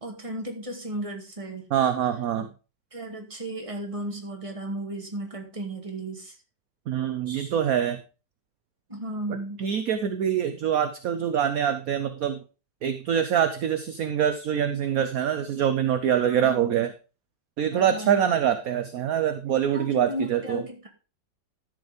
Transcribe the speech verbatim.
Authentic जो singers है, हाँ हाँ हाँ। खैर अच्छे एल्बम्स वगैरह मूवीज में करते हैं रिलीज। हम्म, ये तो है। बट हाँ। ठीक है, फिर भी जो आजकल जो गाने आते हैं, मतलब एक तो जैसे आज के जैसे सिंगर्स, जो यंग सिंगर्स हैं ना, जैसे जुबिन नौटियाल वगैरह हो गए, तो ये थोड़ा अच्छा हाँ गाना गाते हैं वैसे, है ना, अगर बॉलीवुड हाँ की बात की जुबिन जाए तो। नौटियाल के